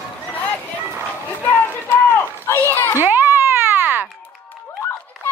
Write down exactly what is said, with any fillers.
Get down, get down! Oh yeah! Yeah!